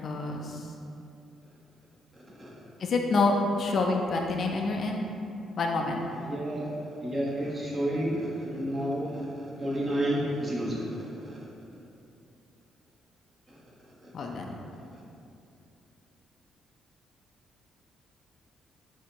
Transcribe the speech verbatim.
Because is it not showing twenty-nine on your end? One moment. Yeah, it's showing now twenty-nine zero zero. Hold on.